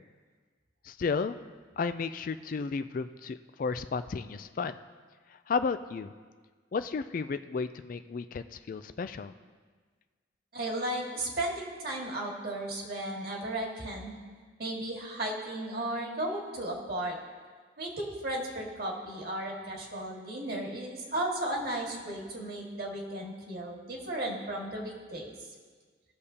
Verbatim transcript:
Still, I make sure to leave room to, for spontaneous fun. How about you? What's your favorite way to make weekends feel special? I like spending time outdoors whenever I can, maybe hiking or going to a park. Meeting friends for coffee or a casual dinner is also a nice way to make the weekend feel different from the weekdays.